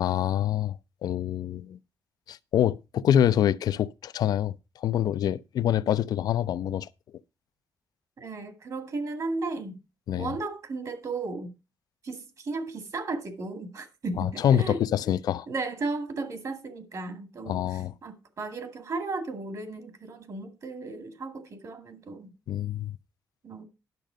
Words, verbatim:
아, 오, 오, 포크쇼에서 왜 계속 좋잖아요. 한 번도 이제 이번에 빠질 때도 하나도 안 무너졌고. 네, 그렇기는 한데, 네. 워낙 근데 또, 비, 그냥 비싸가지고. 아, 처음부터 비쌌으니까. 네, 처음부터 비쌌으니까. 또, 아, 막, 막 이렇게 화려하게 오르는 그런 종목들하고 비교하면 또, 음, 그런